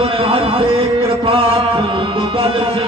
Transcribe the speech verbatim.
हर से कृपा